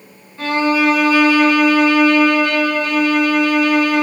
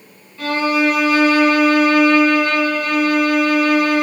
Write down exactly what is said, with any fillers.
(no speech)